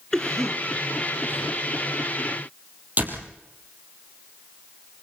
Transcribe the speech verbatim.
(no speech)